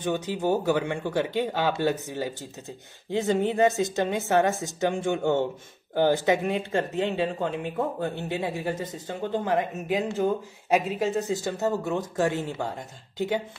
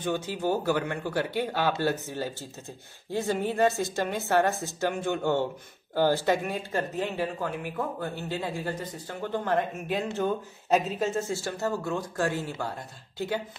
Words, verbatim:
जो थी वो गवर्नमेंट को करके आप लग्जरी लाइफ जीते थे। ये जमींदार सिस्टम ने सारा सिस्टम जो स्टैग्नेट uh, कर दिया इंडियन इकोनॉमी को, इंडियन एग्रीकल्चर सिस्टम को। तो हमारा इंडियन जो एग्रीकल्चर सिस्टम था वो ग्रोथ कर ही नहीं पा रहा था। ठीक है,